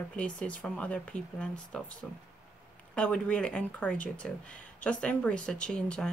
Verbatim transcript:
places from other people and stuff. So I would really encourage you to just embrace the change and